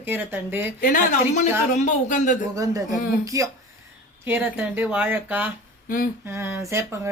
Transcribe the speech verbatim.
கீரைத்தண்டு, ஏன்னா அம்மனுக்கு ரொம்ப உகந்தது உகந்தது முக்கியம். கீரைத்தண்டு, வாழைக்காய், சேப்பங்க